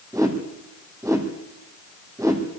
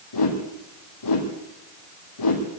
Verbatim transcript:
(no speech)